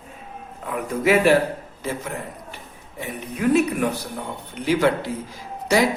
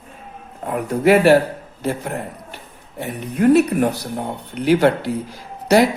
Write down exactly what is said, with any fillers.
altogether different and unique notion of liberty that